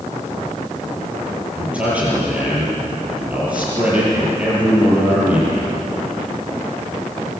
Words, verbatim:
touching and uh, spreading it everywhere I read.